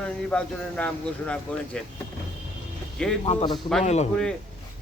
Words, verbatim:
নির্বাচনের নাম ঘোষণা করেছেন, যেহেতু